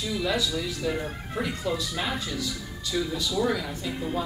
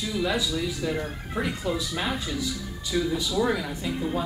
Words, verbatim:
two Leslies that are pretty close matches to this organ. I think the one